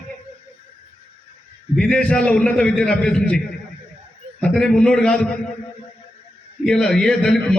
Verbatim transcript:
విదేశాల్లో ఉన్నత విద్యను అభ్యసించి అతనే ఉన్నోడు కాదు. ఇలా ఏ దళిత